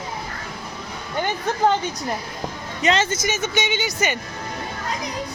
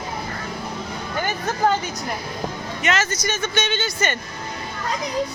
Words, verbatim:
Evet, zıpla hadi içine. Yağız, içine zıplayabilirsin. Hadi.